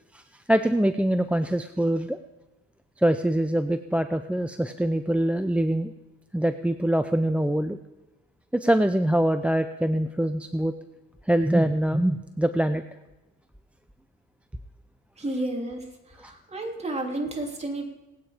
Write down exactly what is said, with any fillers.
I think making you know conscious food choices is a big part of uh, sustainable uh, living that people often you know overlook. It's amazing how our diet can influence both health and um, the planet. Yes, and traveling sustainably